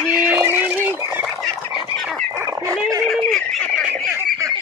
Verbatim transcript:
Nih, nih, nih. Nih, nih, nih, nih.